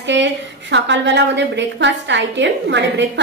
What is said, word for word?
আজকে সকালবেলা আমাদের ব্রেকফাস্ট আইটেম মানে ব্রেকফাস্ট